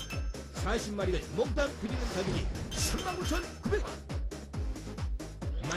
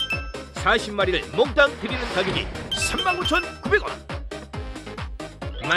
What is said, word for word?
사십 마리를 몽땅 드리는 가격이 삼만 오천구백 원.